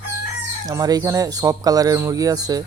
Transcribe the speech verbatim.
আমার এইখানে সব কালারের মুরগি আছে।